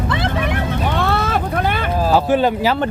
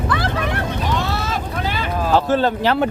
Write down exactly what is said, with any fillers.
เอาขึ้นแล้วย้ำมา